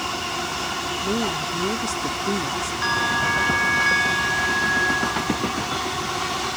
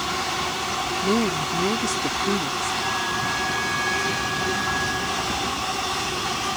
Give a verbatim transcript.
Ooh, notice the fields.